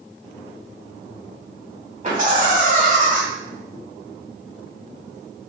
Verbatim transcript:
(no speech)